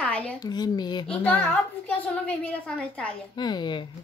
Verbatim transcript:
Itália. É mesmo, Então né? é óbvio que a zona vermelha tá na Itália. É.